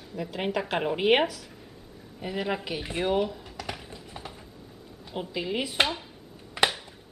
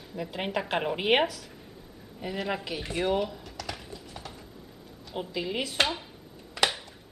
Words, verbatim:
de treinta calorías. Es de la que yo utilizo.